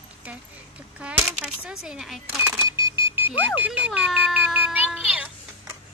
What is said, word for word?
Kita tekan. Lepas tu saya nak air kopi. Dia dah keluar.